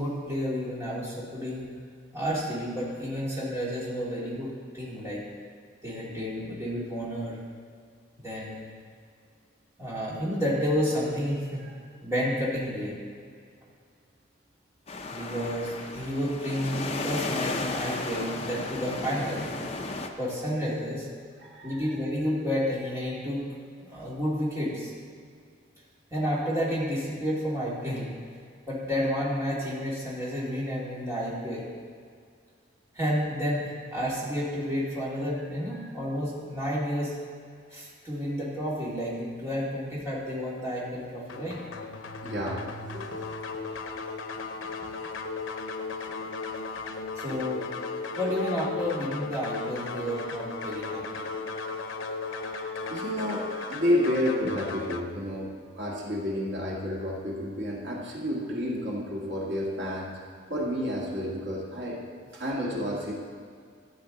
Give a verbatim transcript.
Both play a role now. So today are silly, but even Sunrisers were a very good team. Like they had David, David Warner, then uh, you know that there was something Ben Cutting. He was he was playing the first match in I P L that to the final for Sunrisers. He did very good batting and he took uh, good wickets. And after that, he disappeared from I P L. But that one match he made Sunrisers win and win the I P L. And then R C B had to wait for another, you know, almost nine years to win the trophy. Like in twelve twenty-five, they won the I P L trophy, right? Yeah. So, but even after winning the I P L, they were not very happy. You know, they were happy too. You know, R C B winning the I P L trophy would be an absolute dream come true for their fans, for me as well, because I I'm also R C B